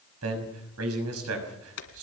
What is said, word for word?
than raising a staff.